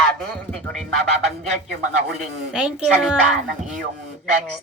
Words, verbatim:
sabi, hindi ko rin mababanggit yung mga huling Thank you. salita ng iyong text